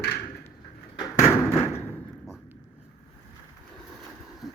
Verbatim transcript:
(no speech)